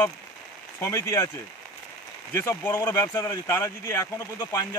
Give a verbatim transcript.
সমিতি আছে, যেসব বড় বড় ব্যবসাদার আছে, তারা যদি এখনো পর্যন্ত পাঞ্জাব